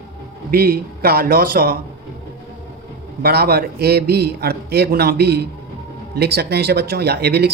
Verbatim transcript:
B का लॉसॉ बराबर A B, A Guna B लिख सकते हैं इसे बच्चों, या ए बी लिख